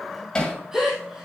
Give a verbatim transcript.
(no speech)